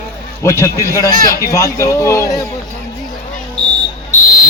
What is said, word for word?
वो छत्तीसगढ़ अंचल की बात करो तो